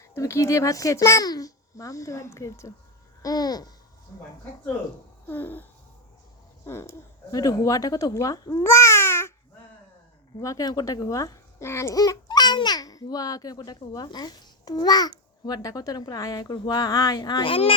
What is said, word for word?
তুমি কি দিয়ে ভাত খেয়েছো? মাম দিয়ে ভাত খেয়েছো? একটু হুয়া ডাকো তো, হুয়া হুয়া কেন করে ডাকে? হুয়া হুয়া কেন করে ডাকে? হুয়া হুয়া ডাকো তো এরকম করে, আয় আয় করে হুয়া, আয় আয়।